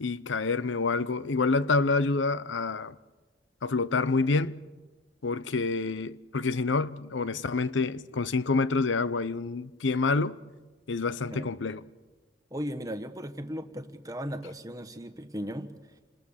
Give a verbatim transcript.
y caerme o algo. Igual la tabla ayuda a, a flotar muy bien, porque, porque si no, honestamente, con cinco metros de agua y un pie malo, es bastante Claro. complejo. Oye, mira, yo por ejemplo practicaba natación así de pequeño